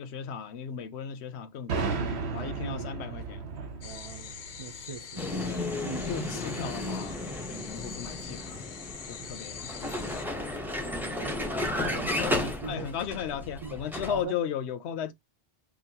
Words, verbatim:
雪场那个美国人的雪场更贵，然后一天要三百块钱。哇，那确实，就机票的话，全部不买机票，就特别。哎，很高兴和你聊天，我们之后就有有空再。